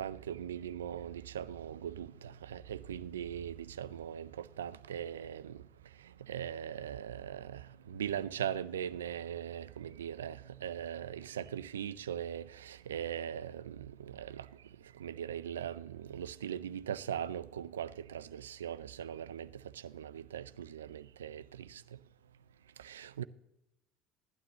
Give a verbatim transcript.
anche un minimo, diciamo, goduta, eh? E quindi, diciamo, è importante eh, bilanciare bene, come dire, eh, il sacrificio e eh, la, come dire, il, lo stile di vita sano con qualche trasgressione, se no veramente facciamo una vita esclusivamente triste.